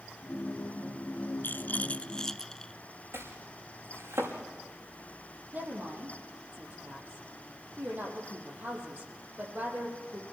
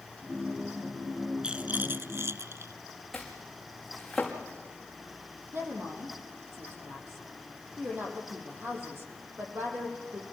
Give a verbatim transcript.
Never mind, says Max. We are not looking for houses, but rather the